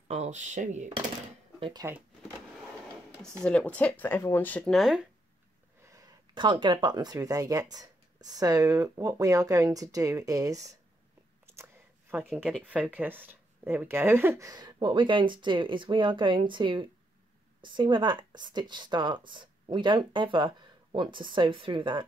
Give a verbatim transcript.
I'll show you. Okay, this is a little tip that everyone should know. Can't get a button through there yet. So what we are going to do is, if I can get it focused, there we go. What we're going to do is we are going to see where that stitch starts. We don't ever want to sew through that.